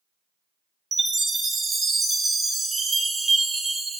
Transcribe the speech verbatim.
(no speech)